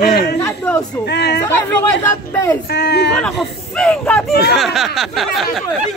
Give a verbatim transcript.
Nadoso. Saka vingeza base. Nivona ko finger tika.